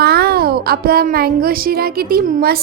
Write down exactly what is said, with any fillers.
wow, आपला mango शिरा किती मस्त